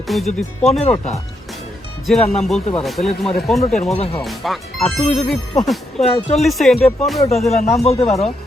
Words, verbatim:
তুমি যদি পনেরোটা জেরার নাম বলতে পারো তাহলে তোমার পনেরোটার মজা খাওয়া, আর তুমি যদি চল্লিশ সেকেন্ডে পনেরোটা জেলার নাম বলতে পারো